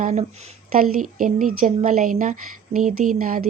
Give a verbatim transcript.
తల్లి ఎన్ని జన్మలైనా నీది నాది